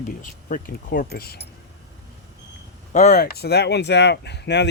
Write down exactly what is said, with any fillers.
Be a freaking corpus. All right, so that one's out now.